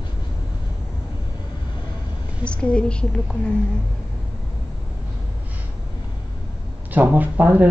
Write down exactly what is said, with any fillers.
Tienes que dirigirlo con amor. Somos padres